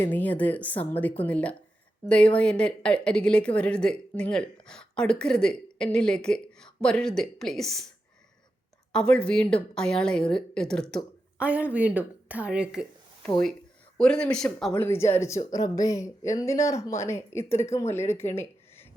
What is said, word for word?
നീ അത് സമ്മതിക്കുന്നില്ല. ദയവായി എൻ്റെ അരികിലേക്ക് വരരുത്, നിങ്ങൾ അടുക്കരുത്, എന്നിലേക്ക് വരരുത് പ്ലീസ്. അവൾ വീണ്ടും അയാളെ എതിർത്തു. അയാൾ വീണ്ടും താഴേക്ക് പോയി. ഒരു നിമിഷം അവൾ വിചാരിച്ചു, റബ്ബേ എന്തിനാ റഹ്മാനെ ഇത്രയ്ക്കും വലിയൊരു കെണി